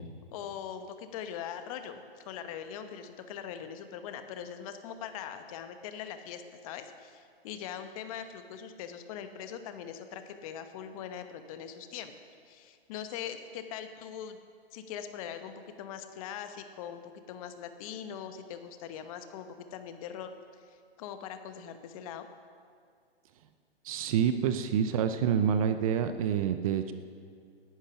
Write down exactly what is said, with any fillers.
O un poquito de ayuda a Rollo con la rebelión, que yo siento que la rebelión es súper buena, pero eso es más como para ya meterle a la fiesta, ¿sabes? Y ya un tema de flujo y sus tesos con el preso también es otra que pega full buena de pronto en esos tiempos. No sé qué tal tú, si quieres poner algo un poquito más clásico, un poquito más latino, si te gustaría más como un poquito también de rock, como para aconsejarte ese lado. Sí, pues sí, sabes que no es mala idea. Eh, de hecho,